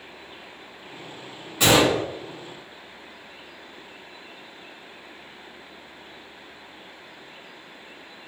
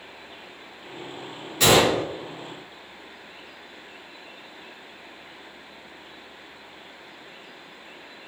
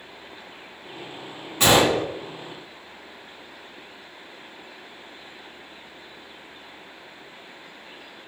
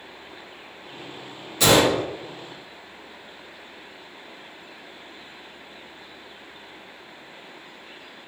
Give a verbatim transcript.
(no speech)